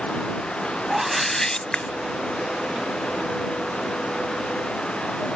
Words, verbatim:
(no speech)